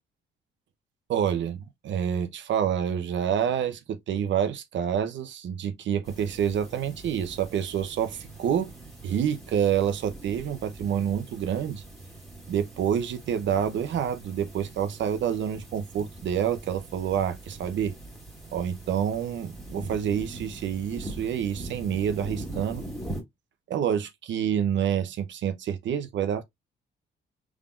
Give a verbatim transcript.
Olha, eh, te falar, eu já escutei vários casos de que aconteceu exatamente isso. A pessoa só ficou rica, ela só teve um patrimônio muito grande depois de ter dado errado, depois que ela saiu da zona de conforto dela, que ela falou: "Ah, quer saber? Ó, então vou fazer isso, isso e isso, e é isso", sem medo, arriscando. É lógico que não é cem por cento certeza que vai dar